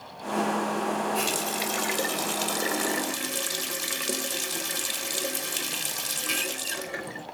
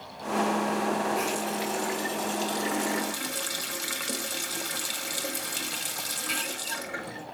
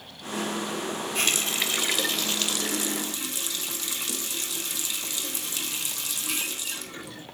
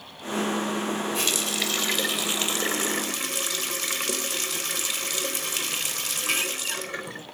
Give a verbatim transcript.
(no speech)